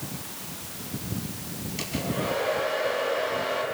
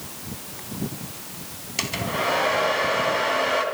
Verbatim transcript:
(no speech)